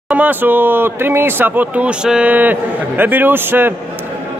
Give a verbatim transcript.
Μας ο τριμής από τους ε, εμπειρούς ε,